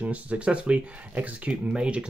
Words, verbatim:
successfully execute major